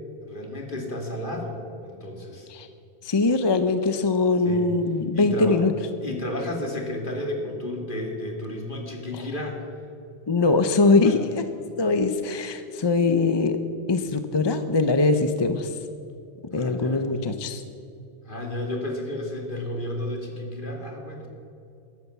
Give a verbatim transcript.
realmente está salado, entonces. Sí, realmente Sí. son ¿Y veinte traba minutos. y trabajas de secretaria de cultur de de turismo en Chiquinquirá? No, soy soy soy instructora del área de sistemas de Ah, algunos ya. muchachos. Ah, ya, yo pensé que ibas a ser del gobierno de Chiquinquirá. Ah, bueno.